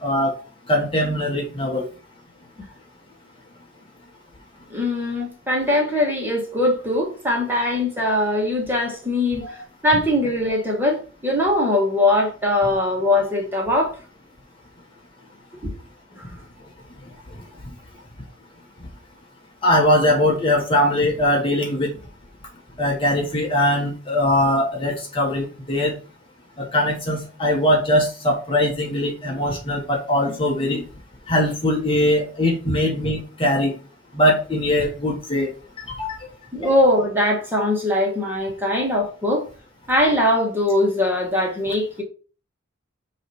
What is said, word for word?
uh, contemporary novel. Mm, contemporary is good too. Sometimes uh, you just need something relatable. You know what uh, was it about? I was about a family uh, dealing with uh, Gariffy and uh, rediscovering their uh, connections. I was just surprisingly emotional, but also very helpful. Eh, It made me carry, but in a good way. Oh, that sounds like my kind of book. I love those uh, that make you